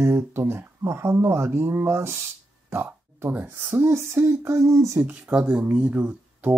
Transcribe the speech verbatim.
えー、っとね、まあ、反応ありました。えっとね、水性化隕石かで見ると、